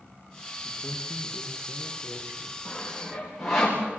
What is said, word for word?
Entonces, el sistema quedó obsoleto.